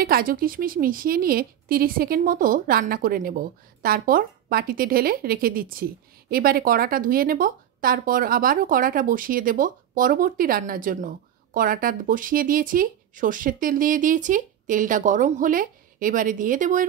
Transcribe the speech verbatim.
কাজু কিশমিশ মিশিয়ে নিয়ে তিরিশ সেকেন্ড মতো রান্না করে নেব। তারপর বাটিতে ঢেলে রেখে দিচ্ছি। এবারে কড়াটা ধুয়ে নেব। তারপর আবারও কড়াটা বসিয়ে দেব পরবর্তী রান্নার জন্য। কড়াটা বসিয়ে দিয়েছি, সর্ষের তেল দিয়ে দিয়েছি। তেলটা গরম হলে এবারে দিয়ে দেবো